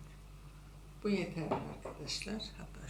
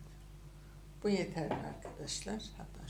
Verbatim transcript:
Bu yeterli arkadaşlar. Hatta